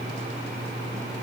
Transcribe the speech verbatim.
(no speech)